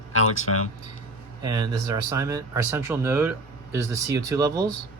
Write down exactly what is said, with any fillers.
Alex, fam. And this is our assignment. Our central node is the C O two levels.